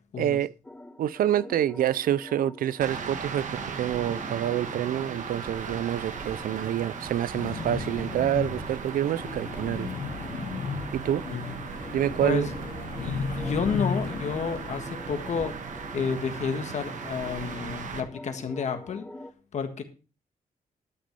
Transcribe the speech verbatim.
Eh, usualmente ya se usa utilizar Spotify porque tengo pagado el premium, entonces digamos de que se me haría- se me hace más fácil entrar, buscar cualquier música y ponerla. ¿Y tú? Dime cuál. Pues yo no, yo hace poco eh, dejé de usar am, la aplicación de Apple porque